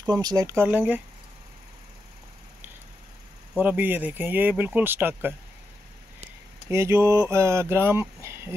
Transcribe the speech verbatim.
को हम सिलेक्ट कर लेंगे और अभी ये देखें ये बिल्कुल स्टक है। ये जो ग्राम